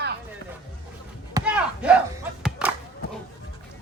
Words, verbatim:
Yeah.